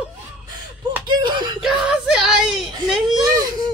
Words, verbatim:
Porque कहाँ से आई नहीं